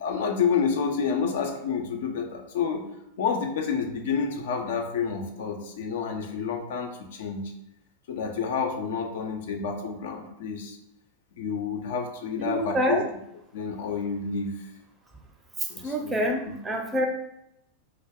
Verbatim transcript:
I'm not even insulting you, I'm just asking you to do better. So once the person is beginning to have that frame of thoughts, you know, and is reluctant to change, so that your house will not turn into a battleground, please, you would have to either vacate Okay. then or you leave. Yes, you Okay. I've heard.